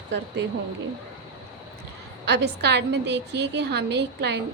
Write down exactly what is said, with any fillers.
करते होंगे। अब इस कार्ड में देखिए कि हमें क्लाइंट